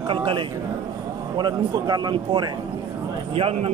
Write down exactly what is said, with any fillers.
kalkale wala nu ko gàllankooree yàlla na